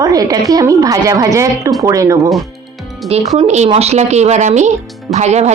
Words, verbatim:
और এটাকে আমি ভাজা ভাজা একটু করে নেব। দেখুন এই মশলাকে এবার আমি ভাজা ভাজা